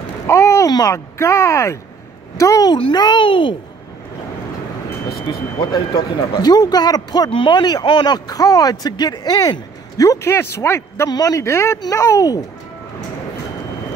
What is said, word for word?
Oh my God! Dude, no! Excuse me, what are you talking about? You gotta put money on a card to get in. You can't swipe the money there? No!